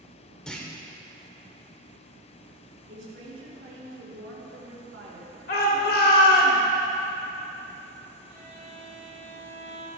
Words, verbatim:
Outrun!